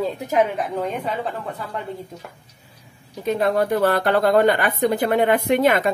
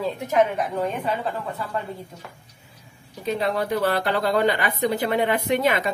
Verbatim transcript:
Itu cara Kak Noh ya, selalu Kak Noh buat sambal begitu. Mungkin kawan-kawan tu, kalau kawan nak rasa macam mana rasanya,